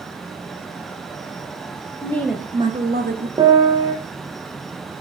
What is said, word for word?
Nina, my beloved.